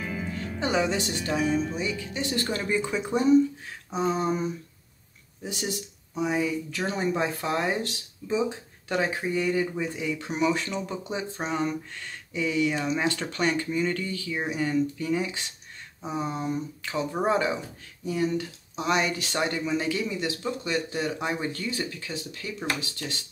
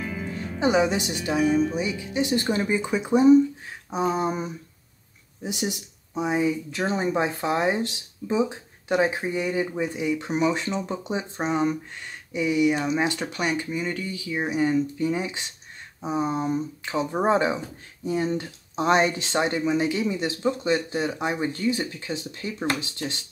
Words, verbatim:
Hello, this is Diane Blake. This is going to be a quick one. Um, this is my Journaling by Fives book that I created with a promotional booklet from a uh, master plan community here in Phoenix um, called Verado. And I decided when they gave me this booklet that I would use it because the paper was just